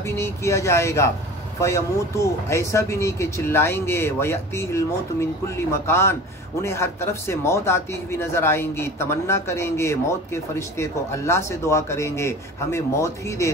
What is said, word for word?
भी नहीं किया जाएगा। फ़यमूतु, ऐसा भी नहीं कि चिल्लाएंगे। वयअतीहिल मौत मिन कुल्ली मकान, उन्हें हर तरफ से मौत आती हुई नज़र आएंगी। तमन्ना करेंगे, मौत के फरिश्ते को अल्लाह से दुआ करेंगे हमें मौत ही दे